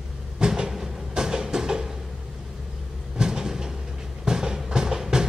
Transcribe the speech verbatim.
(no speech)